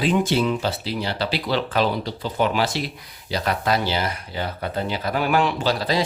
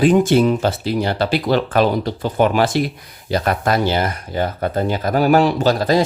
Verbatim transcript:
rincing pastinya. Tapi kalau untuk performa sih ya katanya ya katanya karena memang bukan katanya